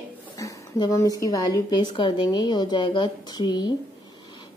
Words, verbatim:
जब हम इसकी वैल्यू प्लेस कर देंगे ये हो जाएगा थ्री